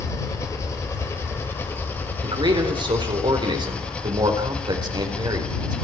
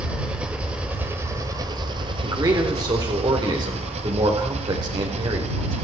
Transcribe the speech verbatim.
He created a social organism, the more complex Antares.